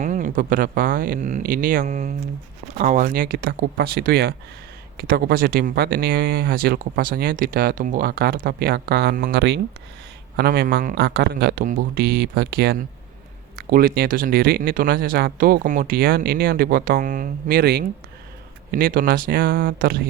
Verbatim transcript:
beberapa. Ini yang awalnya kita kupas itu ya, kita kupas jadi empat. Ini hasil kupasannya tidak tumbuh akar tapi akan mengering karena memang akar nggak tumbuh di bagian kulitnya itu sendiri. Ini tunasnya satu, kemudian ini yang dipotong miring, ini tunasnya terhitung